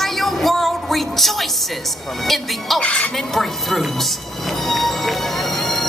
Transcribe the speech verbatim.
entire world rejoices in the ultimate breakthroughs.